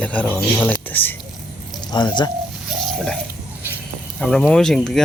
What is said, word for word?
দেখারও আমি ভালো লাগতেছি। ভালো যা আমরা ময়মনসিংহ থেকে